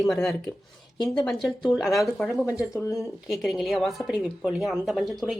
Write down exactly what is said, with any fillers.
மாதிரி தான் இருக்குது. இந்த மஞ்சள் தூள், அதாவது குழம்பு மஞ்சள் தூள்னு கேட்குறீங்க இல்லையா, வாசப்படி விற்போம் இல்லையா, அந்த மஞ்சள் தூளை